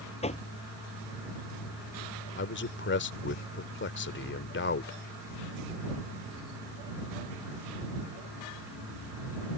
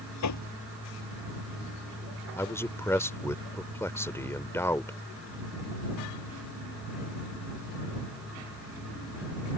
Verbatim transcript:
I was oppressed with perplexity and doubt.